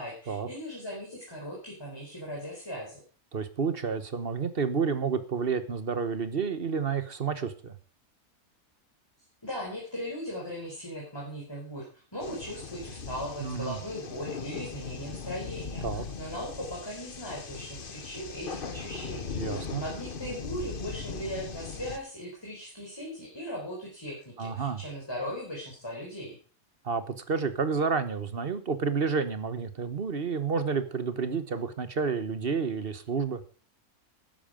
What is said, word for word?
Так. или же заметить короткие помехи в радиосвязи. То есть получается, магниты и бури могут повлиять на здоровье людей или на их самочувствие? Да, некоторые люди во время сильных магнитных бурь могут чувствовать усталость, Мгм. головную боль или изменение настроения, Так, но наука пока не знает точных причин этих ощущений. ясно. Магнитные бури больше влияют на связь, электрические сети и работу техники, Ага. чем на здоровье большинства людей. А подскажи, как заранее узнают о приближении магнитных бурь и можно ли предупредить об их начале людей или службы?